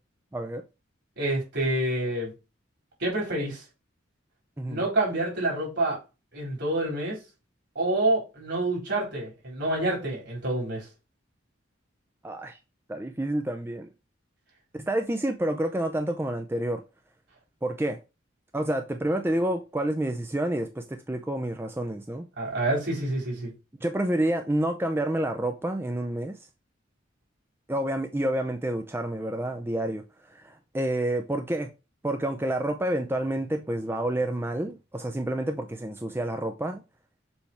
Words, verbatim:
A ver. Este, ¿qué preferís? Ujú. ¿No cambiarte la ropa en todo el mes o no ducharte, no bañarte en todo un mes? Ay, está difícil también. Está difícil, pero creo que no tanto como el anterior. ¿Por qué? O sea, te, primero te digo cuál es mi decisión y después te explico mis razones, ¿no? A, a ver, sí, sí, sí, sí, sí. Yo preferiría no cambiarme la ropa en un mes obviam- y obviamente ducharme, ¿verdad? Diario. Eh, ¿por qué? Porque aunque la ropa eventualmente pues va a oler mal, o sea, simplemente porque se ensucia la ropa,